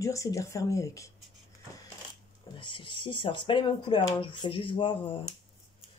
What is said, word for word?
dur, c'est de les refermer avec. Celle-ci, alors c'est pas les mêmes couleurs, hein, je vous fais juste voir. Euh...